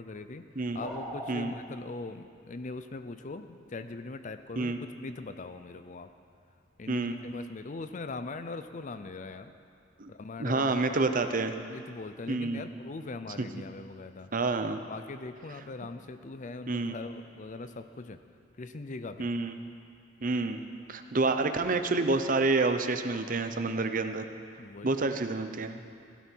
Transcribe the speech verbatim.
करी थी। आप वो हम्म। कुछ हम्म। मतलब ओ इंडिया उसमें पूछो, चैट जीपीटी में टाइप करो कि कुछ हम्म। मिथ बताओ मेरे को आप, इंडियन हम्म। Famous myth. वो उसमें रामायण और उसको नाम ले रहा है यार, रामायण और हाँ, मिथ महाभारत बताते हैं। मिथ बोलता है, लेकिन यार प्रूफ है हमारे इंडिया में हम्म। बकायदा। हाँ। बाकी देखो यहाँ पे राम सेतु है, उनका घर हम्म। वगैरह सब कुछ है, कृष्ण जी का भी। हम्म। हम्म। द्वारका में एक्चुअली बहुत सारे अवशेष मिलते हैं समंदर के अंदर, वही बहुत तो। सारी चीजें मिलती हैं।